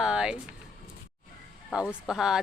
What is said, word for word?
हाय पाऊस पहा.